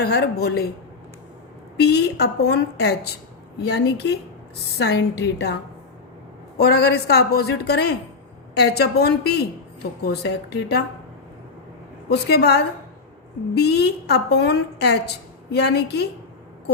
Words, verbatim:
हर भोले। P upon H यानी कि sine theta, और अगर इसका अपोजिट करें एच अपॉन पी तो कोसेक थीटा। उसके बाद बी अपॉन एच यानी कि